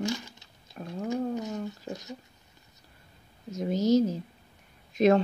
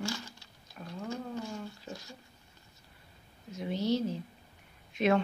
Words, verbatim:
اوه شوفوا زوينين فيهم